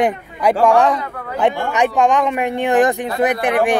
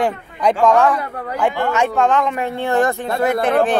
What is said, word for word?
Hay para abajo, hay, hay para abajo me he venido yo sin suéter, ve.